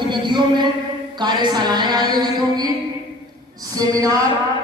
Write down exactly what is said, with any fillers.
गतिविधियों में कार्यशालाएं आयोजित होंगी, सेमिनार